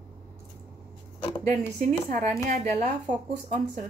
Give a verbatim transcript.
Dan di sini sarannya adalah focus on